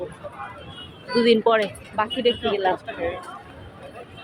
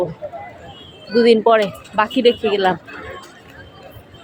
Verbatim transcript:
দুদিন পরে বাকি দেখতে গেলাম।